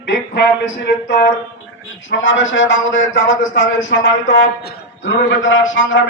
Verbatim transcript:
বিক্ষোভ মিছিলোত্তর সমাবেশে বাংলাদেশ জামাত ইসলামের সম্মানিত সংগ্রামী